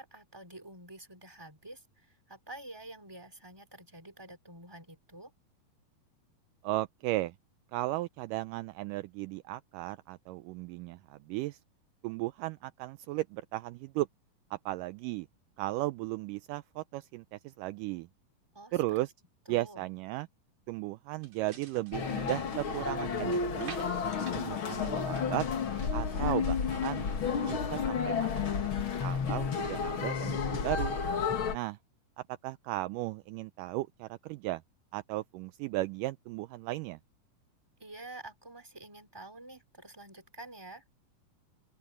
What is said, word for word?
atau diumbi sudah habis, apa ya yang biasanya terjadi pada tumbuhan itu? Oke, kalau cadangan energi di akar atau umbinya habis, tumbuhan akan sulit bertahan hidup, apalagi kalau belum bisa fotosintesis lagi. Oh, Terus, seperti itu. biasanya tumbuhan jadi lebih mudah kekurangan energi seperti kehausan berat atau bahkan bisa sampai mati kalau tidak ada energi baru. Nah, apakah kamu ingin tahu cara kerja atau fungsi bagian tumbuhan lainnya? Iya, aku masih ingin tahu nih. Terus lanjutkan ya.